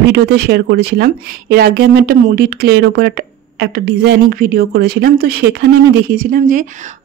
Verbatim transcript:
ভিডিওতে শেয়ার করেছিলাম। এর আগে আমি একটা মুডিড ক্লের ওপর একটা একটা ডিজাইনিং ভিডিও করেছিলাম, তো সেখানে আমি দেখিয়েছিলাম যে